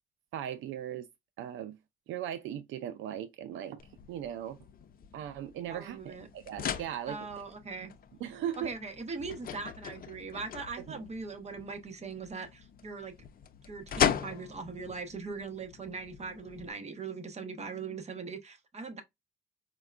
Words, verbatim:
five years of your life that you didn't like and like, you know, um, it never happened, I guess. Yeah, like Oh, okay. Okay, okay. If it means that, then I agree. But I thought I thought really what it might be saying was that you're like you're taking five years off of your life. So if you were gonna live to like ninety-five, you're living to ninety. If you're living to seventy-five, you're living to seventy. I thought that